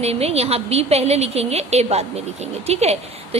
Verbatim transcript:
में यहाँ बी पहले लिखेंगे, ए बाद में लिखेंगे, ठीक है। तो